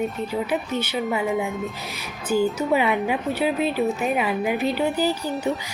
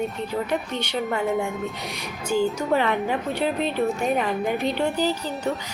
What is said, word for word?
ভিডিওটা ভীষণ ভালো লাগবে। যেহেতু রান্না পুজোর ভিডিও, তাই রান্নার ভিডিও দিয়ে কিন্তু